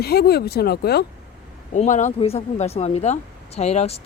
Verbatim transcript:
해구에 붙여놨고요. 오만 원 도입상품 발송합니다. 자이락